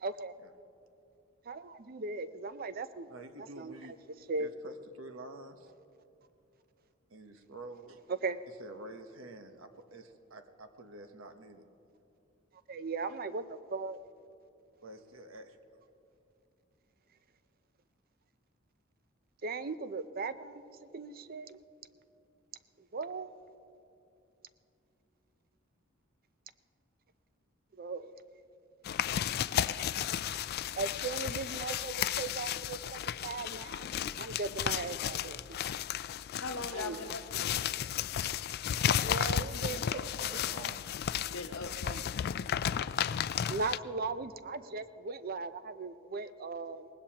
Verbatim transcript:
Okay. How do I do that? Because I'm like, that's some, now you can that's do some extra shit. Just press the three lines and you scroll. Okay. It said raise hand. I put, it's, I, I put it as not needed. Okay, yeah, I'm like, what the fuck? But it's still extra. Dang, you put the background music in this shit? What? Bro. As soon as this motherfucker takes on this fucking time now, I'm getting my ass out there. How long y'all been up? Not too long. We, I just went live. I haven't went, uh,